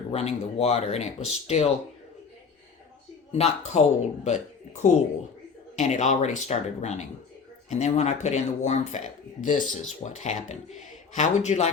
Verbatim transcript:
running the water, and it was still not cold, but cool, and it already started running. And then when I put in the warm fat, this is what happened. How would you like